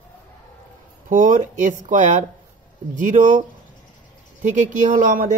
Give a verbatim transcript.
four square zero থেকে কি হলো আমাদের